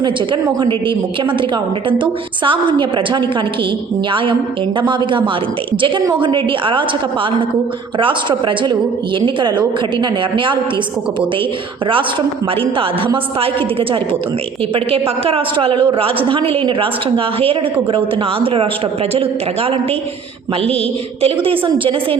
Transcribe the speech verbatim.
జగన్మోహన్ రెడ్డి ముఖ్యమంత్రిగా ఉండటంతో సామాన్య ప్రజానికానికి న్యాయం ఎండమావిగా మారింది. జగన్మోహన్ రెడ్డి అరాచక పాలనకు రాష్ట్ర ప్రజలు ఎన్నికలలో కఠిన నిర్ణయాలు తీసుకోకపోతే రాష్ట్రం మరింత అధమ స్థాయికి దిగజారిపోతుంది. ఇప్పటికే పక్క రాష్ట్రాలలో రాజధాని లేని రాష్ట్రంగా హేరడకు గురవుతున్న ఆంధ్ర రాష్ట్ర ప్రజలు తిరగాలంటే మళ్లీ తెలుగుదేశం, జనసేన